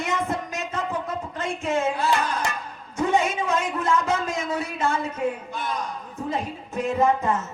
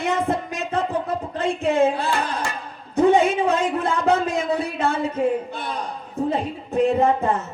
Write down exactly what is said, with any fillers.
यहाँ सब मेकअप वकअप कई के दुल्हन वही गुलाबा में अंगूरी डाल के दुल्हन फेरा था।